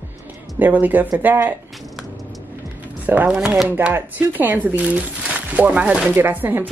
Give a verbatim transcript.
They're really good for that. So I went ahead and got two cans of these, or my husband did. I sent him